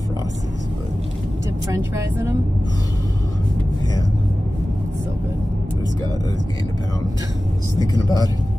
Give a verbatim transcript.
Frosties, but dip French fries in them. Yeah, so good. I just got, I just gained a pound just thinking about it.